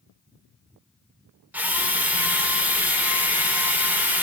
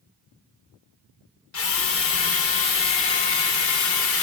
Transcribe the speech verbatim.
(no speech)